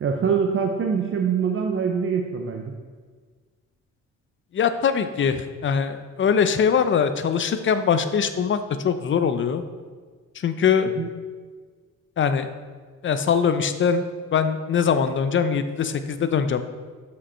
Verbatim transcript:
Ya sana da tavsiyem bir şey bulmadan harekete geçme bence. Ya tabii ki yani öyle şey var da çalışırken başka iş bulmak da çok zor oluyor. Çünkü yani, ya sallıyorum işten ben ne zaman döneceğim? yedide sekizde döneceğim.